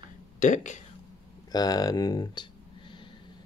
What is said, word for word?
Dick, and